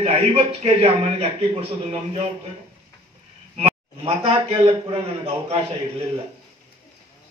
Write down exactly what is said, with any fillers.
ಐವತ್ತು ಕೆಜಿ ಆ ಮನೆಗೆ ಅಕ್ಕಿ ಕೊಡ್ಸೋದು ನಮ್ಮ ಜವಾಬ್ದಾರಿ. ಮತ ಕೇಳಕ್ ಕೂಡ ನನಗೆ ಅವಕಾಶ ಇರಲಿಲ್ಲ.